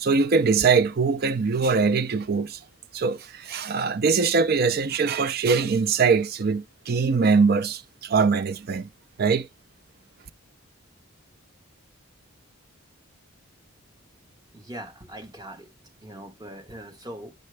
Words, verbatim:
so you can decide who can view or edit reports. So uh, this step is essential for sharing insights with team members or management, right? Yeah, I got it. You know, but uh, so